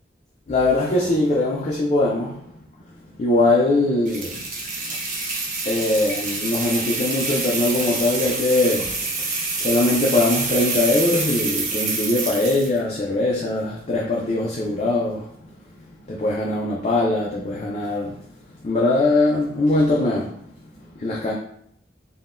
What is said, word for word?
La verdad es que sí, creemos que sí podemos. Igual eh, nos beneficia mucho el torneo como tal, ya que solamente pagamos treinta euros y que incluye paella, cerveza, tres partidos asegurados. Te puedes ganar una pala, te puedes ganar, en verdad, un buen torneo. Y las can